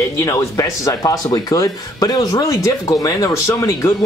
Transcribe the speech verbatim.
you know, as best as I possibly could, but it was really difficult, man. There were so many good ones.